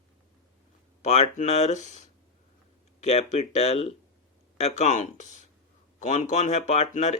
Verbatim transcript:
Partners capital accounts. कौन कौन है पार्टनर